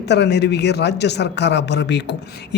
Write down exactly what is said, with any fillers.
ರೈತರ ನೆರವಿಗೆ ರಾಜ್ಯ ಸರ್ಕಾರ ಬರಬೇಕು.